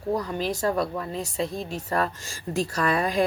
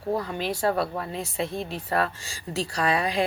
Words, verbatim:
को हमेशा भगवान ने सही दिशा दिखाया है।